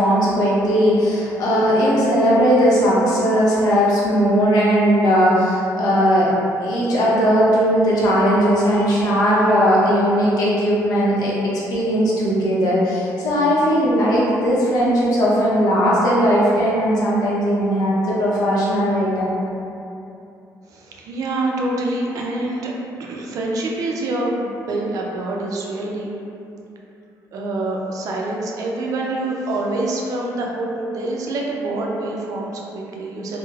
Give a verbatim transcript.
consequently uh, in celebrate the success helps more and uh, uh, each other through the challenges and share uh, unique equipment e- experience together. So I feel like these friendships often last a lifetime and sometimes even help the professional later. Yeah, totally. And friendship is your built abroad is really uh, silence everyone you always from the home. There is like a bond we forms quickly. You